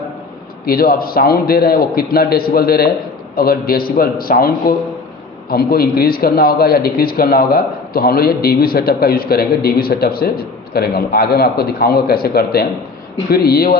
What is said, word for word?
ये जो आप साउंड दे रहे हैं वो कितना डेसिबल दे रहे हैं। अगर डेसिबल साउंड को हमको इंक्रीज़ करना होगा या डिक्रीज़ करना होगा तो हम लोग ये डीबी सेटअप का यूज़ करेंगे। डीबी सेटअप से करेंगे हम, आगे मैं आपको दिखाऊंगा कैसे करते हैं। फिर ये